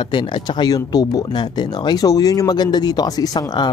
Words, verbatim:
natin at saka yung tubo natin. Okay, so yun yung maganda dito kasi isang araw